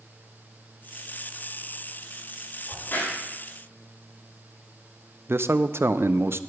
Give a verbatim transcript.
This I will tell in most